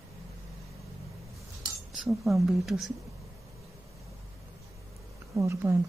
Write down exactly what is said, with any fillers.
So from B to C four point